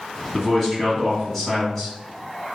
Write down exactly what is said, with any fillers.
The voice trailed off in silence.